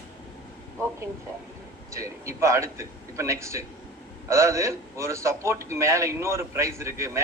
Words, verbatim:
ஓகேங்க சார். சரி, இப்போ அடுத்து இப்போ நெக்ஸ்ட், அதாவது ஒரு சப்போர்ட்டுக்கு மேல இன்னொரு பிரைஸ் இருக்கு.